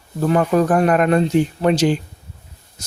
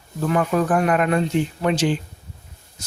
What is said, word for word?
धुमाकूळ घालणारा नंदी म्हणजे